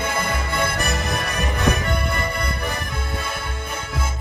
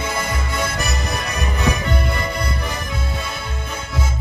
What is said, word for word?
(no speech)